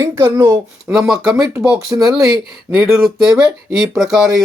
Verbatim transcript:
ಲಿಂಕನ್ನು ನಮ್ಮ ಕಮೆಂಟ್ ಬಾಕ್ಸಿನಲ್ಲಿ ನೀಡಿರುತ್ತೇವೆ. ಈ ಪ್ರಕಾರ